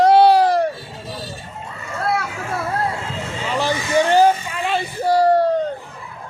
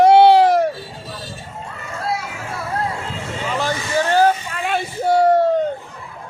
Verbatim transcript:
পালাইছে রে পালাইছে